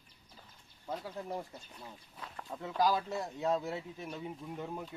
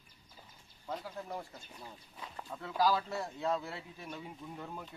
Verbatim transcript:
पालकर साहेब नमस्कार. नमस्कार. आपल्याला काय वाटलं या व्हेरायटीचे नवीन गुणधर्म